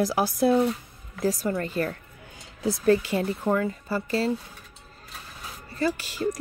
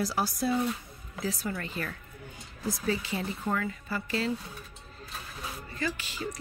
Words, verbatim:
There's also this one right here, this big candy corn pumpkin. Look how cute